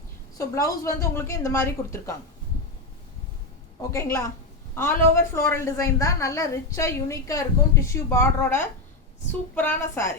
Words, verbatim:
So blouse வந்து உங்களுக்கு இந்த மாதிரி கொடுத்துருக்காங்க. ஓகேங்களா, ஆல் ஓவர் ஃப்ளோரல் டிசைன் தான், நல்ல ரிச்சாக யூனிக்காக இருக்கும். டிஷ்யூ பார்டரோட சூப்பரான சாரீ.